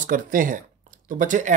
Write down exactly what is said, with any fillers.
करते हैं। तो बच्चे